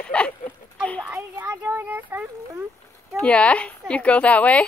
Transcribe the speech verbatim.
I, I, I do this. Um, do yeah, this you go that way?